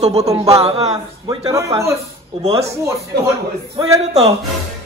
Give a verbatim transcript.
Tubo-tumba ka. Boy, charot pa. Ubos? Ubos. Boy, ano to?